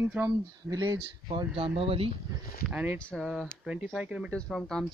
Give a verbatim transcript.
from village called Jambavali, and it's uh, twenty-five kilometers from Kamchi.